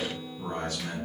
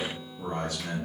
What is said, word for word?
Verizon